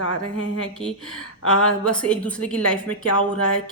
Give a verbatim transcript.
बता रहे हैं कि आ, बस एक दूसरे की लाइफ में क्या हो रहा है,